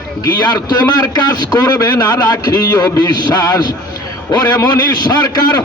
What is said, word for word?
Gear তোমার কাজ করবে না রাখিও বিশ্বাস। ওরে মনির সরকার